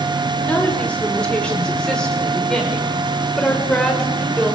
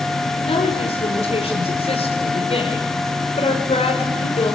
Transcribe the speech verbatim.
None of these limitations existed in the beginning, but are gradually built